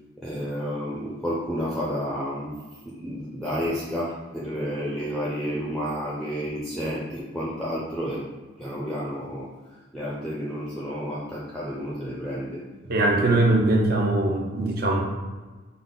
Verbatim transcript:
eh, qualcuna fa da, da esca per le varie lumache, insetti e quant'altro e piano piano le altre che non sono attaccate uno se le prende. E anche noi non piantiamo, diciamo,